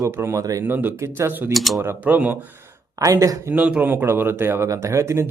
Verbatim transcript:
Promo ಆದರೆ ಇನ್ನೊಂದು ಕಿಚ್ಚ ಸುದೀಪ್ ಅವರ ಪ್ರೋಮೋ ಆ್ಯಂಡ್ ಇನ್ನೊಂದು ಪ್ರೋಮೋ ಕೂಡ ಬರುತ್ತೆ ಯಾವಾಗ ಅಂತ ಹೇಳ್ತೀನಿ.